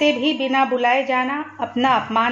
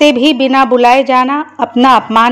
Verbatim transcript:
भी बिना बुलाए जाना अपना अपमान